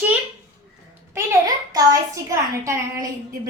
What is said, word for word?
sheep പിന്നെ ഒരു kawaii സ്റ്റിക്കറാണ് കേട്ടോ ഞങ്ങൾ